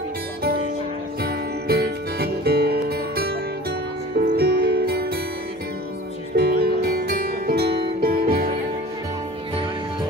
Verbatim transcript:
(no speech)